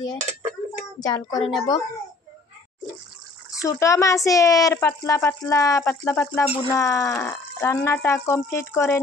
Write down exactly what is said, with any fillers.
দিয়ে জাল করে নেব। ছোট মাছের পাতলা পাতলা পাতলা পাতলা বুনা রান্নাটা কমপ্লিট করে